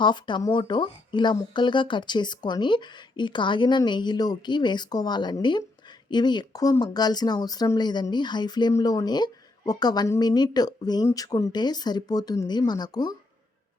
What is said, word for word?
Half tomato ఇలా ముక్కలుగా cut చేసుకొని ఈ కాగిన నెయ్యిలోకి వేసుకోవాలండి. ఇవి ఎక్కువ మగ్గాల్సిన అవసరం లేదండి. హై ఫ్లేమ్లోనే ఒక వన్ మినిట్ వేయించుకుంటే సరిపోతుంది మనకు.